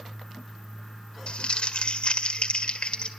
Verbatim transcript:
(no speech)